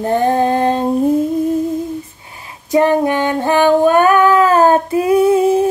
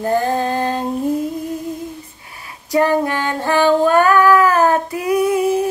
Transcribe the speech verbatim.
Nangis, jangan khawatir.